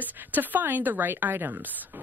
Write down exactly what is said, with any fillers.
to find the right items.